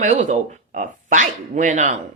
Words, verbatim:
It was a, a fight went on.